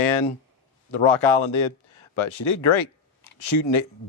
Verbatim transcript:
and the Rock Island did, but she did great shooting it